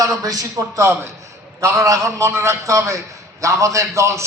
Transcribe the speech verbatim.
আরো বেশি করতে হবে। কারণ এখন মনে রাখতে হবে যে আমাদের দল